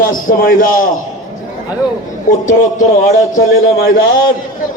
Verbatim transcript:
मैदान उत्तरोत्तर वाढत चाललेलं मैदान